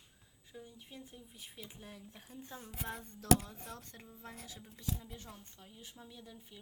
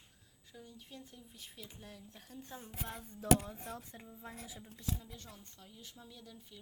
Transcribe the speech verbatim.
żeby mieć więcej wyświetleń. Zachęcam Was do zaobserwowania, żeby być na bieżąco. Już mam jeden film.